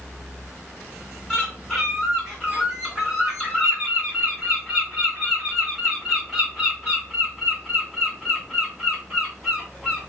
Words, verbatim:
(no speech)